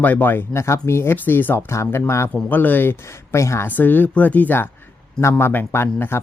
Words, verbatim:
บ่อยๆนะครับมี เอฟ ซี สอบถามกันมาผมก็เลยไปหาซื้อเพื่อที่จะนำมาแบ่งปันนะครับ